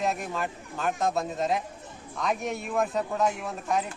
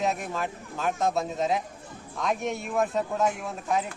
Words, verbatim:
ಮಾರ್ತಾ ಬಂದಿದ್ದಾರೆ. ಹಾಗೆಯೇ ಈ ವರ್ಷ ಕೂಡ ಈ ಒಂದು ಕಾರ್ಯ